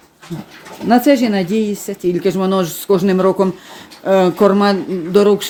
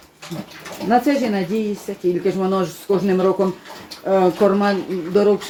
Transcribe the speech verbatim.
На це ж і надіюся, тільки ж воно ж з кожним роком корма дорогші